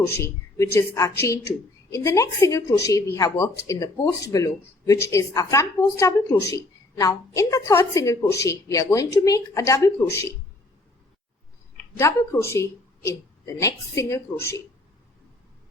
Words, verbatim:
crochet, which is our chain two. In the next single crochet, we have worked in the post below, which is our front post double crochet. Now, in the third single crochet, we are going to make a double crochet. Double crochet in the next single crochet.